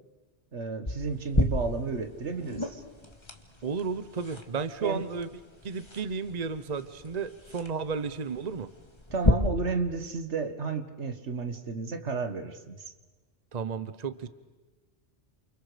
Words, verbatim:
e, sizin için bir bağlama ürettirebiliriz. Olur olur tabii. Ben şu Hem, an e, gidip geleyim bir yarım saat içinde, sonra haberleşelim, olur mu? Tamam olur, hem de siz de hangi enstrüman istediğinize karar verirsiniz. Tamamdır. Çok teşekkür